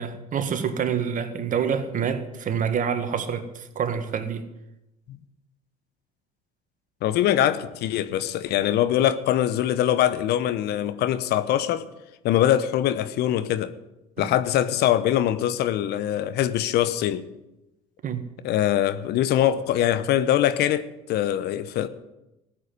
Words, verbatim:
نص سكان ال- الدولة مات في المجاعة اللي حصلت في القرن اللي فات دي. هو في مجاعات كتير، بس يعني اللي هو بيقول لك قرن الذل ده اللي هو بعد اللي هو من من القرن التسعتاشر، لما بدأت حروب الأفيون وكده لحد سنة تسعة وأربعين لما انتصر ال- حزب الشيوعي الصيني. مم. آه، دي بيسموها ق- يعني حرفيا الدولة كانت آه، في